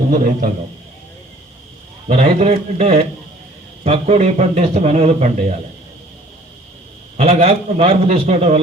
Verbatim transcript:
రైతాంగం. మరి రైతులు ఏంటంటే పక్కోడు ఏ పంట వేస్తే మనం ఏదో పంట వేయాలి. అలా కాకుండా మార్పు తీసుకోవడం వల్ల